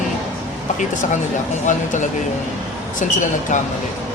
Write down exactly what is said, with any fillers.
pakita sa kanila kung ano talaga yung saan sila nagkamali.